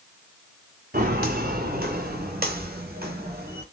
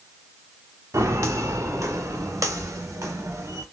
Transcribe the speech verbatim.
(no speech)